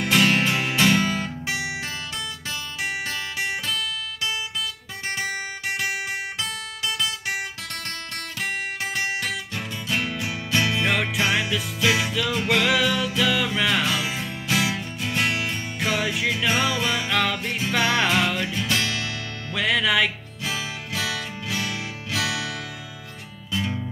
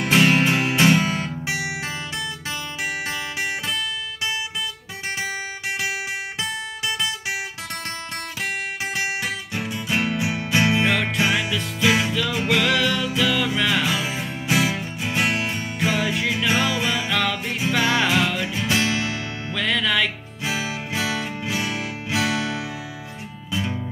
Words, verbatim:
To switch the world around, 'cause you know where I'll be found when I